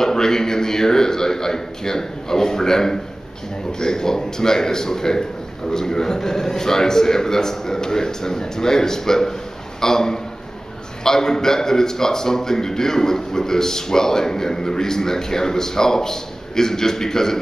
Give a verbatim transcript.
What ringing in the ear is, I, I can't, I won't pretend. Okay, well, tinnitus, okay. I wasn't going to try to say it, but that's that, right, tinnitus. But um, I would bet that it's got something to do with, with the swelling, and the reason that cannabis helps isn't just because it